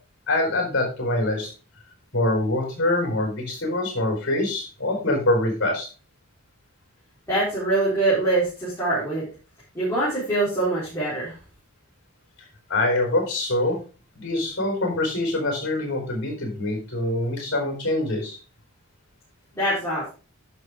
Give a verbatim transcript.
I'll add that to my list. More water, more vegetables, more fish, oatmeal for breakfast. That's a really good list to start with. You're going to feel so much better. I hope so. This whole conversation has really motivated me to make some changes. That's awesome.